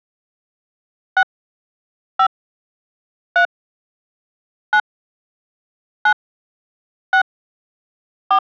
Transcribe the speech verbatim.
(no speech)